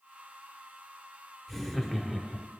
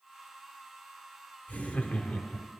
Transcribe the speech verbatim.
(no speech)